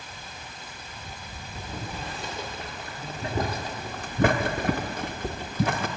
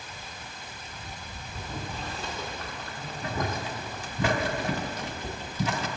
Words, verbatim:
(no speech)